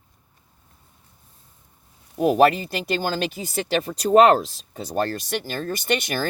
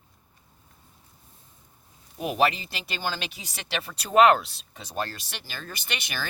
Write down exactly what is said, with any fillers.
Well, why do you think they want to make you sit there for two hours? Because while you're sitting there, you're stationary.